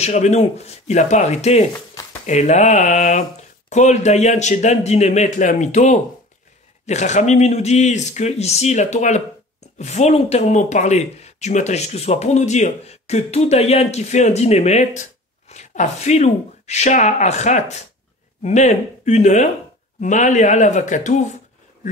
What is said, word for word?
Moshe Rabbeinu, il n'a pas arrêté. Et là, Kol Dayan Shedan Dinemet Le'amito. Les Chachamim nous disent que ici, la Torah a volontairement parlé du matin jusqu'au soir pour nous dire que tout Dayan qui fait un Dinemet, a filou Sha'a Achat, même une heure, Ma'ale Ala Vakatouv,